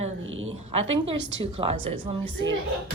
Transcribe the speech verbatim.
I think there's two closets. Let me see.